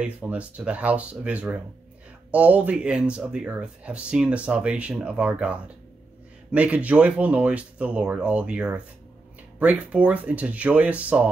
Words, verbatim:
faithfulness to the house of Israel. All the ends of the earth have seen the salvation of our God. Make a joyful noise to the Lord, all the earth. Break forth into joyous song.